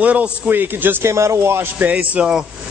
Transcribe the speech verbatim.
Little squeak, it just came out of wash bay, so